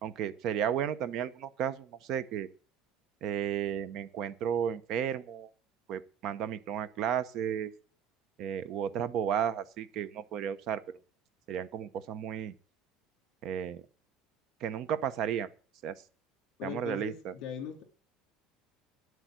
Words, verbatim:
Aunque sería bueno también algunos casos, no sé, que eh, me encuentro enfermo, pues mando a mi clon a clases, eh, u otras bobadas así que uno podría usar, pero serían como cosas muy, eh, que nunca pasarían. O sea, Pero seamos entonces, realistas. de ahí no,